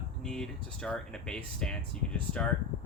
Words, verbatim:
need to start in a base stance. You can just start